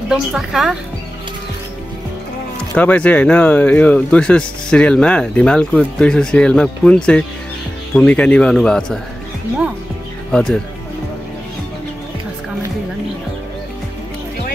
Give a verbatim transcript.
एकदम चखा तपाईँ चाहिँ हैन यो दोस्रो सिरियलमा धिमालको दोस्रो सिरियलमा कुन चाहिँ भूमिका निभाउनु भएको छ? म हजुर